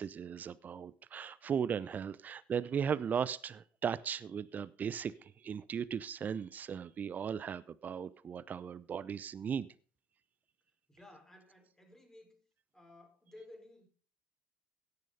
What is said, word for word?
messages about food and health that we have lost touch with the basic intuitive sense uh, we all have about what our bodies need. Yeah, and, and every week uh, there's a new